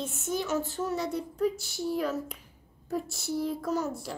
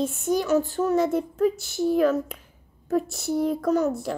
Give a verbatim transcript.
Ici, en dessous, on a des petits, euh, petits, comment dire,